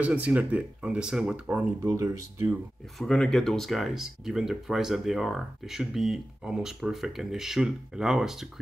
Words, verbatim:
Doesn't seem like they understand what army builders do. If we're gonna get those guys, given the price that they are, they should be almost perfect, and they should allow us to create